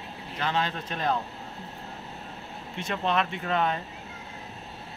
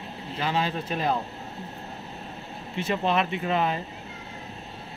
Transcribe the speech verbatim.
जाना है तो चले आओ। पीछे पहाड़ दिख रहा है।